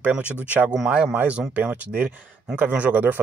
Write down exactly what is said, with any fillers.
Pênalti do Thiago Maia, mais um pênalti dele. Nunca vi um jogador